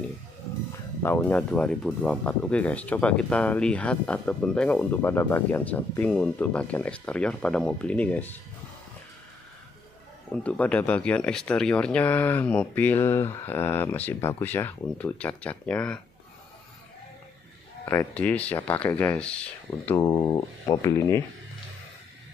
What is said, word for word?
tahunnya dua ribu dua puluh empat. Oke guys, coba kita lihat ataupun tengok untuk pada bagian samping, untuk bagian eksterior pada mobil ini guys. Untuk pada bagian eksteriornya mobil uh, masih bagus ya, untuk cat-catnya ready siap pakai guys untuk mobil ini.